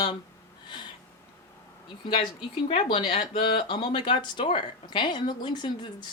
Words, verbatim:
Um, you can guys, you can grab one at the Um Oh My God store, okay? And the link's in the